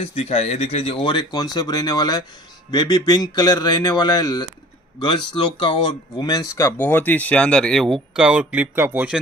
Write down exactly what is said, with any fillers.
दिखाया। ये देख लीजिए और एक कॉन्सेप्ट रहने वाला है, बेबी पिंक कलर रहने वाला है गर्ल्स लोग का और वुमेन्स का, बहुत ही शानदार। ये हुक का और क्लिप का पोर्शन